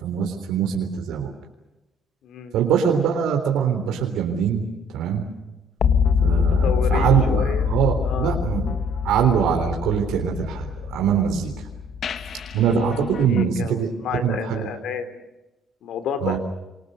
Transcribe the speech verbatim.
في في موسم التزاوج. مم. فالبشر بقى طبعا البشر جامدين تمام. ف- متطورين فعلوا شوية. اه اه. لا علوا على كل الكائنات الحية، عملوا مزيكا. انا اعتقد ان المزيكا مزيكا دي وصناعة اجمد حاجة. الآلات، الموضوع ده اه